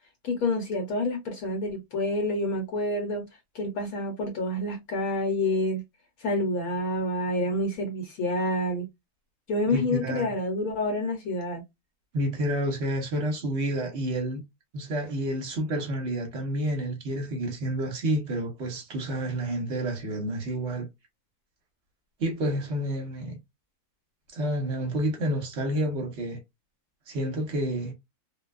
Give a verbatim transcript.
que conocía a todas las personas del pueblo. Yo me acuerdo que él pasaba por todas las calles, saludaba, era muy servicial. Yo me imagino que le Literal, dará duro ahora en la ciudad. literal, o sea, eso era su vida y él, o sea, y él su personalidad también, él quiere seguir siendo así, pero pues tú sabes, la gente de la ciudad no es igual. Y pues eso me, me, ¿sabes? Me da un poquito de nostalgia porque siento que